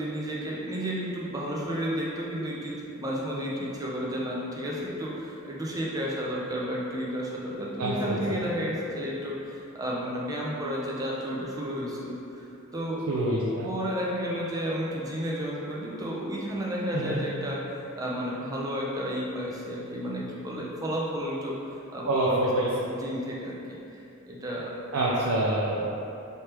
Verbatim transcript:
নিজেকে নিজে একটু ভালো শরীরে দেখতেও কিন্তু একটু মাঝে মাঝে একটু ইচ্ছে করে যে না ঠিক আছে একটু একটু শেপে আসা দরকার বা একটু ইয়ে আসা দরকার। তো এখান থেকে দেখা গেছে যে একটু মানে ব্যায়াম করা যে যাত্রা শুরু হয়েছিল। তো পরে দেখা গেল যে আমি একটু জিমে জয়েন করি। তো ওইখানে দেখা যায় যে একটা মানে ভালো একটা ই পাইছি আর কি, মানে কি বলে ফলাফল একটু ফলাফল পাইছি জিম থেকে আর কি এটা। আচ্ছা।